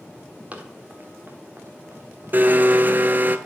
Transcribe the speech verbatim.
(no speech)